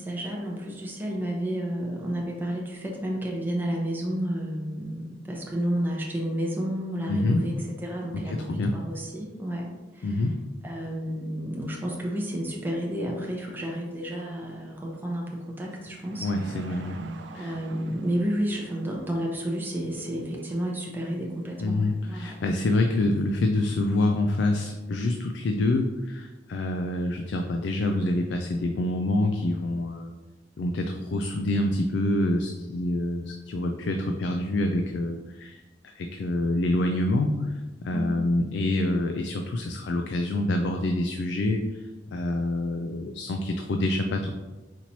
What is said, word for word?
envisageable. En plus, tu sais, elle m'avait, heu, on avait parlé du fait même qu'elle vienne à la maison, hem, parce que nous, on a acheté une maison, on l'a Mmh mh. rénovée et cetera, donc elle OK, a trop envie de bien. voir aussi. Ouais. Mmh mh. Hem, donc je pense que oui, c'est une super idée. Après, il faut que j'arrive déjà à reprendre un peu contact, je pense. Ouais, c'est vrai, ouais. Hem, mais oui, oui, je enfin, dans dans l'absolu, c'est c'est effectivement une super idée Mmh complètement, ouais. mh. Ouais. Bah, c'est vrai que le fait de se voir en face, juste toutes les deux, heu, je veux dire, bah, déjà, vous allez passer des bons moments qui vont, heu, qui vont peut-être ressouder un petit peu, heu, ce qui, heu, ce qui aurait pu être perdu avec, heu, avec, heu, l'éloignement. Mmh mh. Hem et heu et surtout, ça sera l'occasion d'aborder des sujets, heu, sans qu'il y ait trop d'échappato